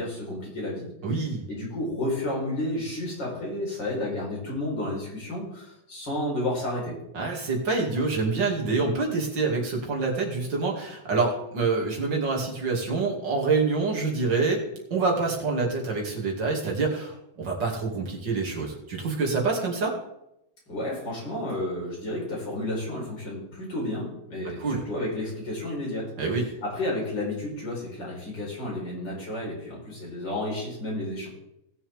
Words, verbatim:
se compliquer la vie Oui. et du coup reformuler juste après, ça aide à garder tout le monde dans la discussion sans devoir s'arrêter. Ah, c'est pas idiot, j'aime bien l'idée. On peut tester avec se prendre la tête justement. Alors, heu, je me mets dans la situation, en réunion, je dirais: «On va pas se prendre la tête avec ce détail», c'est-à-dire, on va pas trop compliquer les choses. Tu trouves que ça passe comme ça? Ouais, franchement, heu, je dirais que ta formulation, elle fonctionne plutôt bien, Ah mais cool. surtout avec l'explication immédiate. Eh oui. Après avec l'habitude, tu vois, ces clarifications, elles deviennent naturelles et puis en plus, elles enrichissent même les échanges.